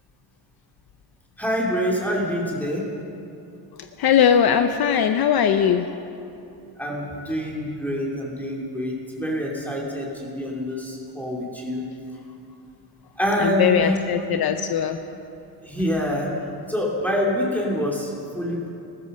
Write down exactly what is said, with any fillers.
Hi Grace, how are you doing today? Hello, I'm fine. How are you? I'm doing great. I'm doing great. Very excited to be on this call with you. I'm very And excited as well. yeah, so my weekend was fully